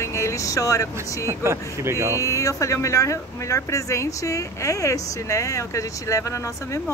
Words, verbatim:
Ele chora contigo. Que legal. E eu falei, o melhor, o melhor presente é este, né? É o que a gente leva na nossa memória.